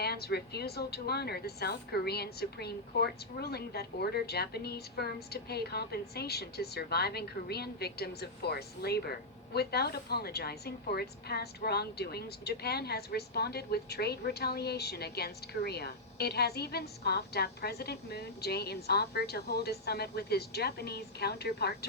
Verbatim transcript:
Japan's refusal to honor the South Korean Supreme Court's ruling that ordered Japanese firms to pay compensation to surviving Korean victims of forced labor. Without apologizing for its past wrongdoings, Japan has responded with trade retaliation against Korea. It has even scoffed at President Moon Jae-in's offer to hold a summit with his Japanese counterpart